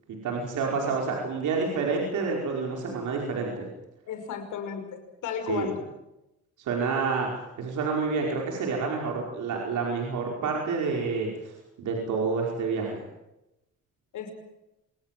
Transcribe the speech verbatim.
Y también se va a pasar, o sea, un día diferente dentro de una semana diferente. Exactamente, tal cual. Sí, suena, eso suena muy bien. Creo que sería la mejor, la, la mejor parte de, de todo este viaje.